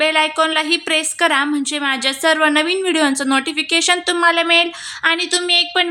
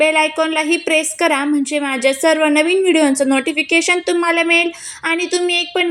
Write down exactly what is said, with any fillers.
bell आयकॉनलाही press करा म्हणजे माझ्या सर्व नवीन व्हिडिओंचं नोटिफिकेशन तुम्हाला मिळेल आणि तुम्ही एक पण